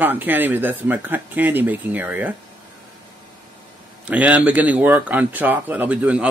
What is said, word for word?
cotton candy, that's my candy making area. And I'm beginning work on chocolate. I'll be doing other